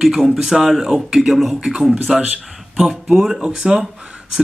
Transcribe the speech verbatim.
hockeykompisar och gamla hockeykompisars pappor också. Så